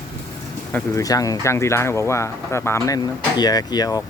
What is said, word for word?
ก็คือช่างช่างที่ร้านเขาบอกว่าถ้าปาล์มแน่นเกียร์เกียร์ออก